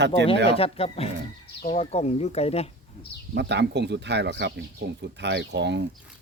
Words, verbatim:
ชัดเจนแล้วชัดครับก็ว่ากล้องอยู่ไกลเนี่ยมาตามโค้งสุดท้ายหรอครับนี่โค้งสุดท้ายของ